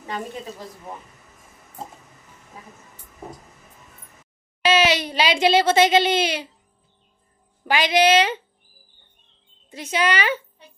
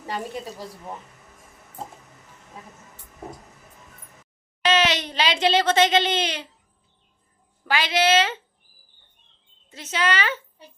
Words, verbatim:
আমি খেতে বসবো। এই লাইট জ্বালিয়ে কোথায় গেলি? বাইরে। তৃষা